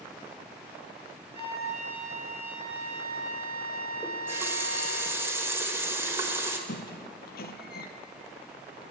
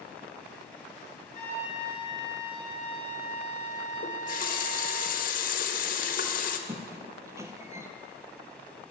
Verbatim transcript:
(no speech)